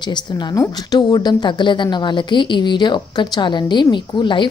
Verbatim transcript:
చేస్తున్నాను. జుట్టు ఊడడం తగ్గలేదన్న వాళ్ళకి ఈ వీడియో ఒక్కటి చాలండి. మీకు లైవ్